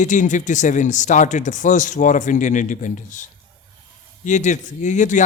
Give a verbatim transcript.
eighteen fifty-seven started the first war of Indian independence. ये ये तो